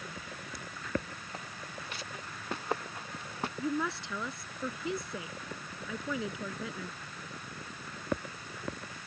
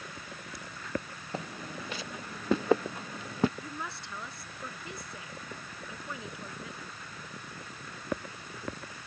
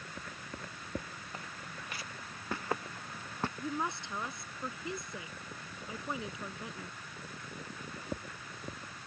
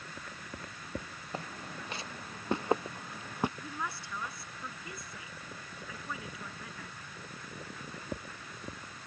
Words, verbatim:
You must tell us, for his sake. I pointed toward Benton.